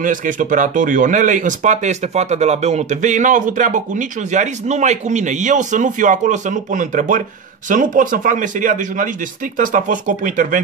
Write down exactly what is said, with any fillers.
că ești operatorul Ionelei, în spate este fata de la B unu T V. Ei n-au avut treabă cu niciun ziarist, numai cu mine. Eu să nu fiu acolo, să nu pun întrebări, să nu pot să fac meseria de jurnalist. De strict asta a fost scopul intervenției.